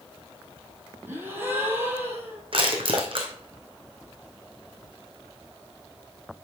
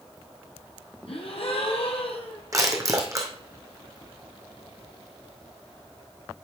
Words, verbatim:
(no speech)